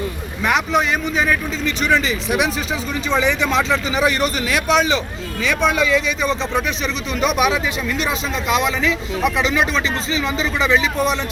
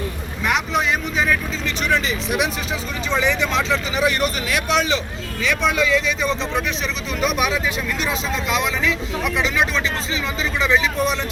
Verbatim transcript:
మ్యాప్లో ఏముంది అనేటువంటిది మీరు చూడండి. సెవెన్ సిస్టర్స్ గురించి వాళ్ళు ఏదైతే మాట్లాడుతున్నారో ఈరోజు నేపాల్లో నేపాల్లో ఏదైతే ఒక ప్రొటెస్ట్ జరుగుతుందో భారతదేశం హిందూ రాష్ట్రంగా కావాలని అక్కడ ఉన్నటువంటి ముస్లింలు అందరూ కూడా వెళ్ళిపోవాలని